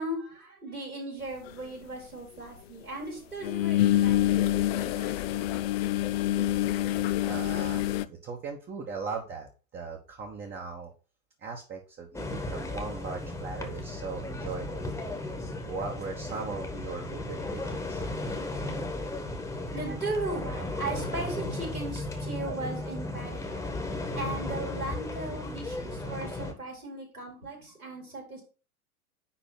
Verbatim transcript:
The injured blade was so flashy, and the studs were expensive. Uh, the token food, I love that. The communal aspects of of one large platter is so enjoyable. What were some of your favorite dishes? The duru, a spicy chicken stew, was incredible, and the lentil dishes were surprisingly complex and satis-